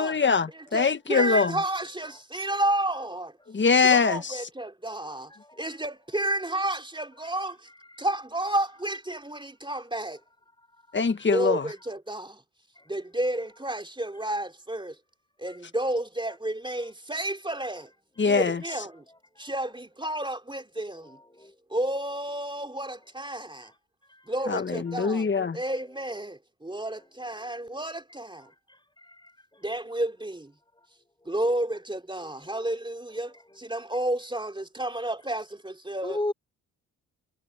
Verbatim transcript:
Hallelujah. It's the Thank you, pure in Lord. heart shall see the Lord. Glory Yes. to God. It's the pure in heart shall go, co- go up with him when he come back. Thank you, Lord. Glory to God. The dead in Christ shall rise first, and those that remain faithfully to Yes. him shall be caught up with them. Oh, what a time. Glory to God. Hallelujah. Amen. What a time. What a time that will be. Glory to God. Hallelujah. See, them old songs is coming up, Pastor Priscilla.